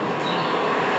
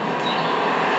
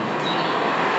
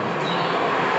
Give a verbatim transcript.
(no speech)